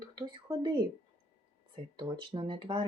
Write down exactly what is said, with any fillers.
хтось ходив. Це точно не тварина.